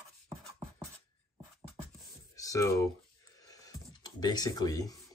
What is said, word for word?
So basically